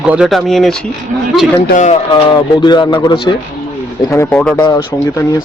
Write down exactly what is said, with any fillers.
গজাটা আমি এনেছি, চিকেনটা বৌদিরা রান্না করেছে, এখানে পরোটাটা সঙ্গীতা নিয়ে